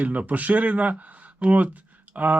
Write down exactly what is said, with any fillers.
сильно поширена. От, а